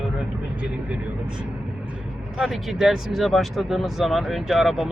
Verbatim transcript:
Öncelik veriyoruz. Tabii ki dersimize başladığımız zaman önce arabamızı